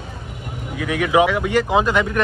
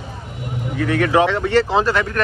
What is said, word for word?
ये देखिए ड्रॉप है भैया, कौन सा फैब्रिक